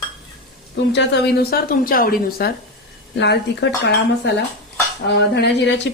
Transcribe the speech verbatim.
तुमच्या चवीनुसार, तुमच्या आवडीनुसार लाल तिखट, काळा मसाला, धण्या जिऱ्याची